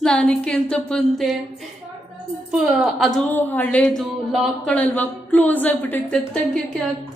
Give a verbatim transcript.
ಸ್ನಾನಕ್ಕೆ ಅಂತ ಬಂದೆ, ಅದು ಹಳೇದು ಲಾಕ್ಗಳಲ್ವ ಕ್ಲೋಸ್ ಆಗಿಬಿಟ್ಟೈತೆ, ತೆಗಿಯೋಕ್ಕೆ ಆಗ್ತದೆ.